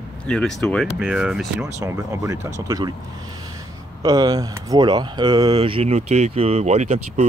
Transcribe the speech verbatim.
les restaurer, mais, euh, mais sinon elles sont en, en bon état, elles sont très jolies. Euh, voilà, euh, j'ai noté que bon, elle est un petit peu